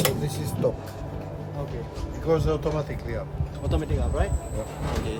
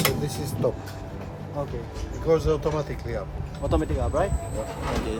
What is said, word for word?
So this is stop. Okay. It goes automatically up. Automatic up, right? Yeah. Okay.